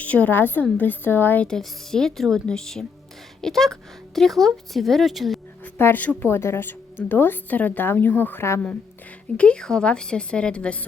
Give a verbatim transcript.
що разом ви здолаєте всі труднощі. І так, три хлопці вирушили в першу подорож до стародавнього храму, який ховався серед високих